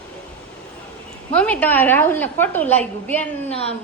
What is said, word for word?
mummy તમારે રાહુલને ખોટું લાગ્યું બેન